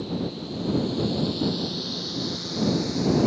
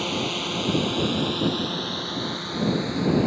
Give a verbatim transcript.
(no speech)